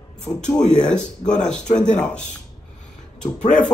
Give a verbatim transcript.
For two years, God has strengthened us to pray for